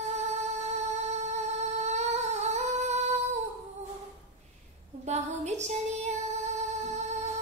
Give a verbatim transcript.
बाहों में चलिया